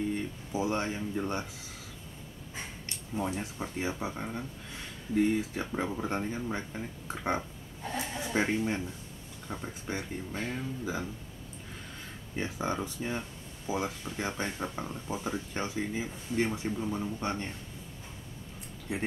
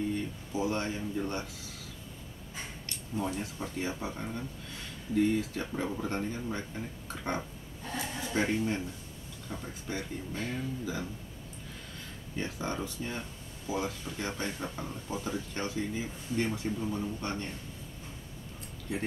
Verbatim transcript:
pola yang jelas maunya seperti apa, karena kan di setiap beberapa pertandingan mereka ini kerap eksperimen kerap eksperimen dan ya seharusnya pola seperti apa yang diterapkan oleh Potter di Chelsea ini dia masih belum menemukannya. Jadi